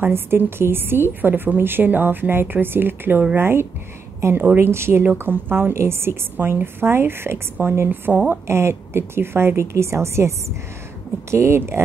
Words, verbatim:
constant K C for the formation of nitrosyl chloride, and orange yellow compound is six point five exponent four at thirty-five degrees Celsius. Okay. Uh,